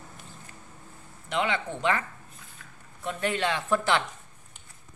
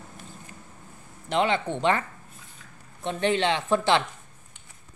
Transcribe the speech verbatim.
Đó là củ bát. Còn đây là phân tần.